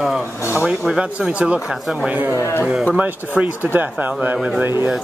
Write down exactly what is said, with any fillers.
Oh, and we, we've had something to look at, haven't we? Yeah, yeah. We managed to freeze to death out there with the uh,